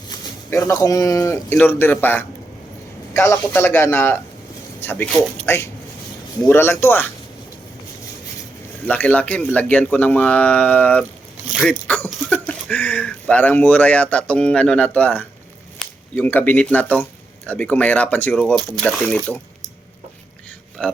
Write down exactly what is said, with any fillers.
Meron akong in-order pa. Kala ko talaga na, sabi ko, ay, mura lang to ah. Laki-laki, lagyan ko ng mga brief ko. Parang mura yata tong ano na to ah. Yung cabinet na to. Sabi ko, mahirapan siguro ko pagdating nito.